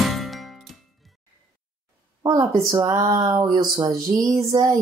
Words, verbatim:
Olá pessoal, eu sou a Giza